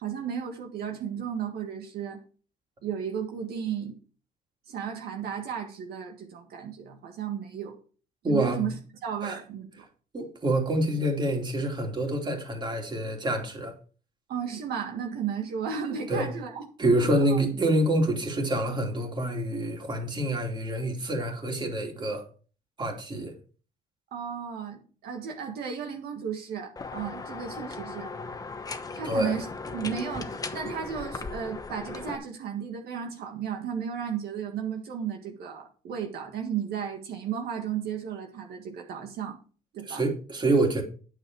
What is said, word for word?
好像没有说比较沉重的，或者是有一个固定想要传达价值的这种感觉，好像没有，就没有什么我说教味儿那种。我宫崎骏的电影其实很多都在传达一些价值。哦，是吗？那可能是我没看出对，来。比如说那个《幽灵公主》，其实讲了很多关于环境啊与人与自然和谐的一个话题。哦，呃，这呃，对，幽灵公主是，嗯，这个确实是，她可能是对，没有，但她就是呃，把这个价值传递的非常巧妙，她没有让你觉得有那么重的这个味道，但是你在潜移默化中接受了她的这个导向，对吧？所以所以我觉